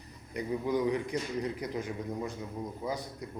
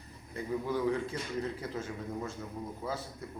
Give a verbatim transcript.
Якби були огірки, то огірки теж би не можна було квасити.